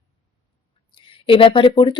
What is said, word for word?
এ ব্যাপারে